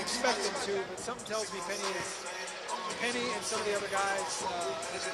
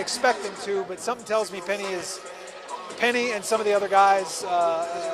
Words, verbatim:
expect him to, but something tells me Penny is Penny and some of the other guys. Uh,